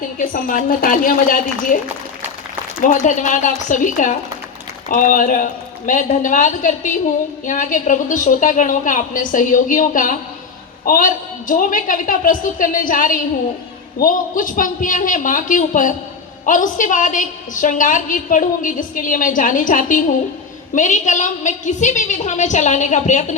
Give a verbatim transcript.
इनके सम्मान में तालियां बजा दीजिए। बहुत धन्यवाद आप सभी का। और मैं धन्यवाद करती हूँ यहाँ के प्रबुद्ध श्रोतागणों का, अपने सहयोगियों का। और जो मैं कविता प्रस्तुत करने जा रही हूँ वो कुछ पंक्तियाँ हैं माँ के ऊपर, और उसके बाद एक श्रृंगार गीत पढ़ूंगी जिसके लिए मैं जानी जाती हूँ। मेरी कलम मैं किसी भी विधा में चलाने का प्रयत्न